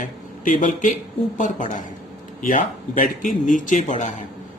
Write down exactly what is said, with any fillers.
table के ऊपर पड़ा है या बेड के नीचे पड़ा है